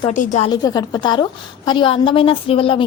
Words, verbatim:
తోటి జాలీగా గడుపుతారు. మరియు అందమైన శ్రీవల్లభ